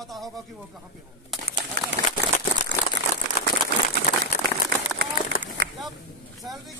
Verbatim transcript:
पता होगा कि वो कहाँ पे होगी। जब सैलरी